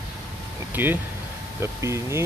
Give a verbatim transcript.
Okey, tapi ni